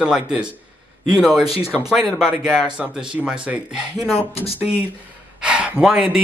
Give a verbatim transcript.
like this. You know, if she's complaining about a guy or something, she might say, you know, Steve, Y and D